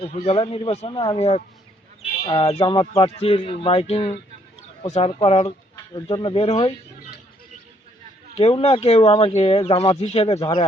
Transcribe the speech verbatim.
উপজেলা নির্বাচনে আমি এক জামাত প্রার্থীর মাইকিং প্রচার করার জন্য বের হই। কেউ না কেউ আমাকে জামাত হিসেবে ধরে।